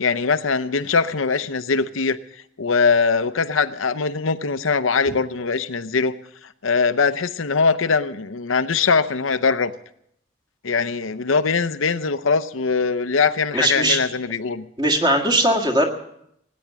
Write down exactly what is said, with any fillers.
يعني مثلا بن شرقي ما بقاش ينزله كتير، و- وكذا حد، ممكن وسام ابو علي برضو ما بقاش ينزله. آه، بقى تحس ان هو كده م- ما عندوش شغف ان هو يدرب، يعني اللي هو بينزل بينزل وخلاص، واللي يعرف يعمل حاجه مش يعملها زي مش ما بيقولوا. مش ما عندوش شغف يدرب.